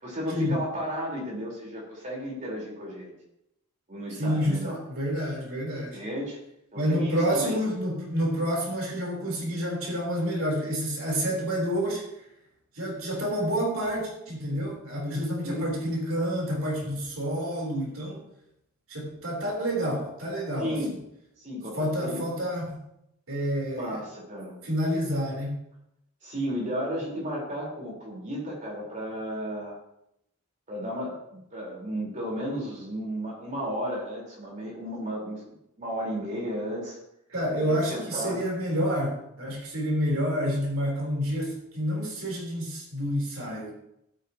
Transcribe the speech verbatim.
você não fica lá sim, parado, entendeu? Você já consegue interagir com a gente no sim, Instagram justa, lá. verdade, verdade. Entende? Então Mas no tem isso próximo, também. no, no próximo, acho que já vou conseguir já tirar umas melhores. Esse Accept by the Ocean já, já tá uma boa parte, entendeu? Ah, justamente a parte que ele canta, a parte do solo, então já tá, tá legal, tá legal, assim. Sim, sim, Falta, completamente. falta é, Massa, cara. finalizar, né? Sim, o ideal era a gente marcar com, com o Guita, cara, para para dar uma, pra, um, pelo menos uma, uma hora antes, uma, mei- uma, uma, uma hora e meia antes, Cara, a eu gente acho que sentar. seria melhor, acho que seria melhor a gente marcar um dia que não seja de ens- do ensaio.